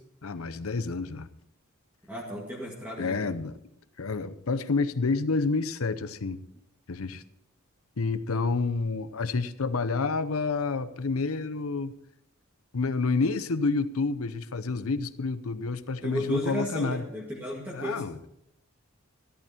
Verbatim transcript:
Ah, mais de dez anos já. Ah, tá um tempo na estrada já. É, cara, praticamente desde dois mil e sete, assim, que a gente... Então, a gente trabalhava primeiro, no início do YouTube, a gente fazia os vídeos para o YouTube, hoje Pegou praticamente não duas coloca gerações, né? nada. Deve ter mudado muita coisa. Não,